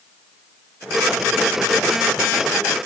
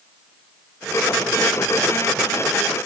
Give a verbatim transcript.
(no speech)